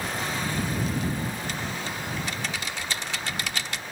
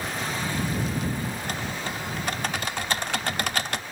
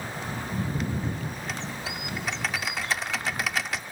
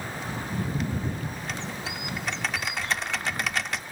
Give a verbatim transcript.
(no speech)